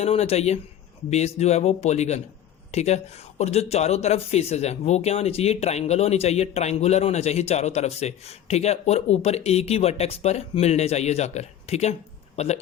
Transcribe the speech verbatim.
होना चाहिए, बेस जो है वो पॉलीगन, ठीक है। और जो चारों तरफ फेसेस हैं वो क्या होनी चाहिए, ट्राइंगल होनी चाहिए, ट्राइंगुलर होना चाहिए चारों तरफ से, ठीक है। और ऊपर एक ही वर्टेक्स पर मिलने चाहिए जाकर, ठीक है। मतलब